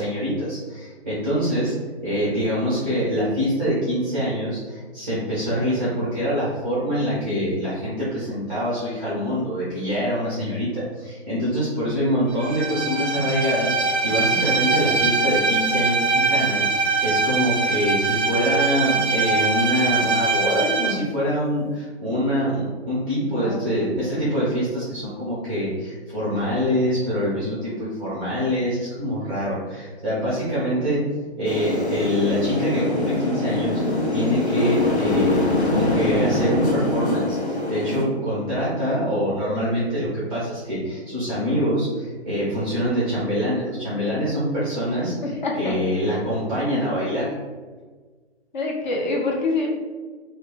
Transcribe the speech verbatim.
señoritas. Entonces, eh, digamos que la fiesta de quince años se empezó a realizar porque era la forma en la que la gente presentaba a su hija al mundo, de que ya era una señorita. Entonces, por eso hay un montón de costumbres arraigadas y básicamente la fiesta de quince años mexicana es como que si fuera eh, una, una boda, como si fuera un, una, un, un tipo de este, este tipo de fiestas que son como que formales, pero al mismo tiempo informales, es como raro. O sea, básicamente eh, el- la chica que cumple quince años tiene que eh, como que hacer un performance. De hecho, contrata o normalmente lo que pasa es que sus amigos eh, funcionan de chambelanes. Los chambelanes son personas que la acompañan a bailar. Eh, que- ¿y por qué sí?